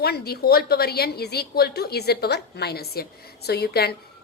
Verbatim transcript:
one the whole power n is equal to z power minus n. So you can